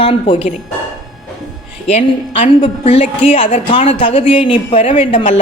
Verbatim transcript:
நான் போகிறேன். என் அன்பு பிள்ளைக்கு அதற்கான தகுதியை நீ பெற வேண்டும் அல்ல.